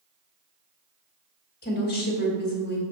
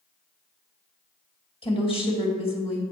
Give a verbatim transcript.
Kendall shivered visibly.